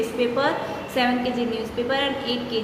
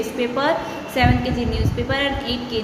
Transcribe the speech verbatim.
newspaper, seven kilograms newspaper and eight kilograms